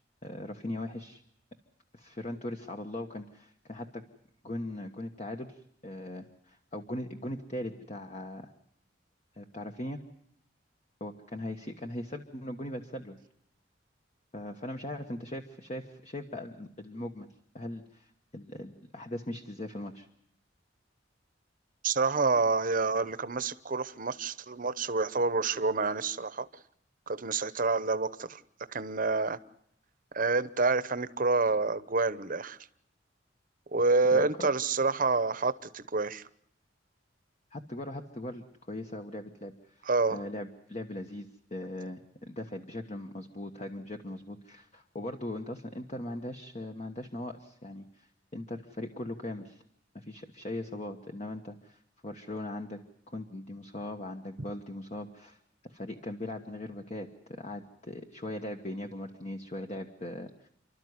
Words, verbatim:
آه، رافينيا وحش. فيران توريس على الله، وكان كان حتى جون جون التعادل، آه، او الجون الجون الثالث بتاع بتاع رافينيا، هو كان هيسي كان هيسبب ان الجون يبقى تسلل. ف- فانا مش عارف، انت شايف شايف شايف بقى المجمل، هل ال- الاحداث مشيت ازاي في الماتش؟ بصراحة هي اللي كان ماسك كورة في الماتش طول الماتش ويعتبر برشلونة يعني الصراحة كانت مسيطرة على اللعب أكتر، لكن آه، آه، أنت عارف يعني الكورة جوال من الآخر، اه، وإنتر الكرة الصراحة حطت جوال. حط جوال حط جوال كويسه، ولعبت لعب، اه. آه، لعب لعب لذيذ، آه، دفعت بشكل مظبوط، هاجمت بشكل مظبوط. وبرضو انت اصلا انتر ما عندهاش ما عندهاش نواقص يعني. انتر الفريق كله كامل، ما فيش فيش اي اصابات. انما انت في برشلونة عندك كوندي مصاب، عندك بالدي مصاب. الفريق كان بيلعب من غير باكات، قعد شوية لعب بإنياجو مارتينيز، شوية لعب